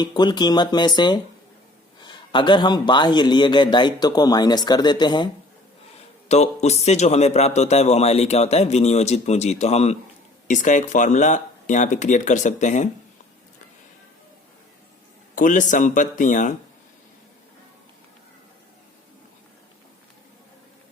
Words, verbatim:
कुल कीमत में से अगर हम बाह्य लिए गए दायित्व को माइनस कर देते हैं तो उससे जो हमें प्राप्त होता है वो हमारे लिए क्या होता है, विनियोजित पूंजी। तो हम इसका एक फॉर्मूला यहाँ पे क्रिएट कर सकते हैं। कुल संपत्तियां